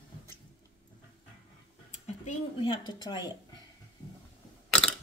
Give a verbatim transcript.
I think we have to try it.